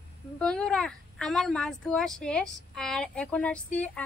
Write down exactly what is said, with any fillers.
বন্ধুরা আমার মাছ ধোয়া শেষ আর এখন আসছি